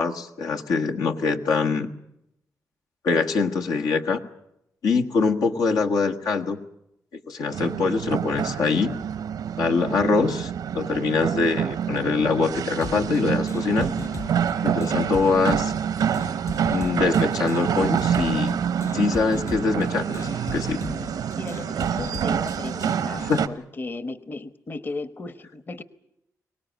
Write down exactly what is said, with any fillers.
Dejas que no quede tan pegachento, se diría acá. Y con un poco del agua del caldo que cocinaste el pollo, se lo pones ahí al arroz, lo terminas de poner el agua que te haga falta y lo dejas cocinar. Mientras tanto vas desmechando el pollo. Si, si sabes qué es desmechar, pues, que sí. Mira, yo creo que porque me, me, me quedé curiosa.